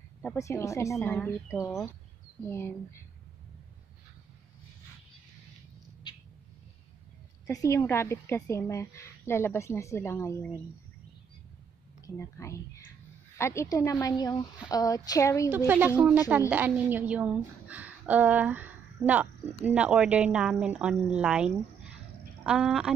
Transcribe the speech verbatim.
Tapos yung so, isa, isa naman dito. Yan. Kasi yung rabbit kasi may lalabas na sila ngayon. Kinakain. At ito naman yung uh, cherry ito pala kung natandaan ninyo yung uh, na, na order namin online. Uh,